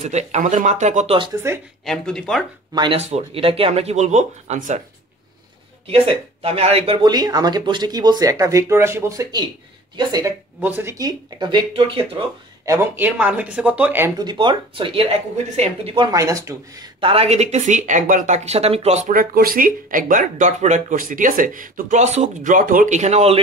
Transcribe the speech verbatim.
তো আমাদের মাত্রা কত আসতেছে m to the power minus four, এটাকে আমরা কি বলবো আনসার। ঠিক আছে, তো আমি আরেকবার বলি, আমাকে প্রশ্নে কি বলছে, একটা ভেক্টর রাশি বলছে e, ঠিক আছে, এটা বলছে যে কি একটা ভেক্টর ক্ষেত্র এবং এর মান হইতেছে কত m to the power sorry এর একক হইতেছে m to the power minus two. তার আগে দেখতেছি একবার তার সাথে আমি ক্রস প্রোডাক্ট করছি, একবার ডট প্রোডাক্ট করছি। ঠিক আছে, তো ক্রস হোক ডট হোক এখানে অলরেডি